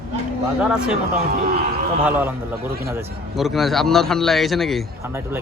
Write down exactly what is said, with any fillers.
বাজার আছে মোটামুটি, তো ভালো আলহামদুলিল্লাহ, গরু কিনা যাচ্ছে। গরু কিনা যাচ্ছে। আপনার ঠান্ডা লেগেছে নাকি? ঠান্ডা একটু